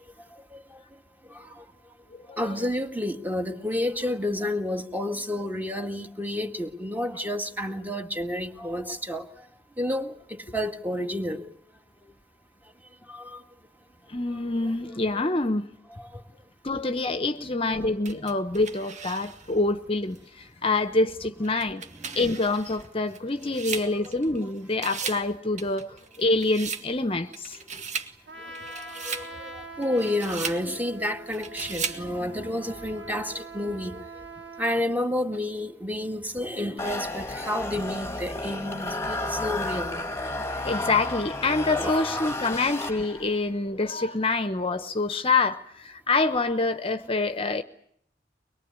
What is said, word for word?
Absolutely, uh, the creature design was also really creative, not just another generic monster. You know, it felt original. Mm, yeah, totally. It reminded me a bit of that old film, uh, District nine, in terms of the gritty realism they applied to the alien elements. Oh, yeah, I see that connection. Uh, that was a fantastic movie. I remember me being so impressed with how they made the aliens feel so real. Exactly, and the social commentary in District nine was so sharp. I wonder if uh,